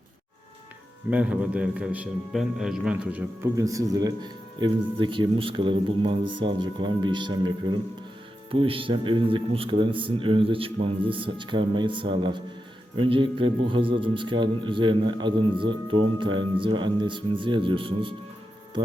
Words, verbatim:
Merhaba değerli kardeşlerim, ben Ercüment Hoca. Bugün sizlere evinizdeki muskaları bulmanızı sağlayacak olan bir işlem yapıyorum. Bu işlem evinizdeki muskaların sizin önünüze çıkmanızı çıkarmayı sağlar. Öncelikle bu hazırladığımız kağıdın üzerine adınızı, doğum tarihinizi ve anne isminizi yazıyorsunuz.